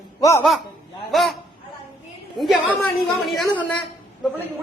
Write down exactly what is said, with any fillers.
வா வா வா இங்க வாமா, நீ வாமா, நீ தானே சொன்ன இந்த பிள்ளைக்கு